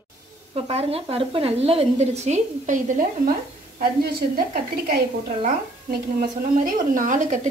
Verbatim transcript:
இப்போ பாருங்கள் பருப்பு நல்லா வெந்துருச்சு. இப்போ இதில் நம்ம அரிஞ்சு வச்சுருந்த கத்திரிக்காயை போட்டுடலாம். இன்றைக்கி நம்ம சொன்ன மாதிரி ஒரு நாலு கத்திரி